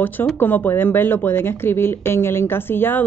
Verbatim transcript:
ocho, como pueden ver, lo pueden escribir en el encasillado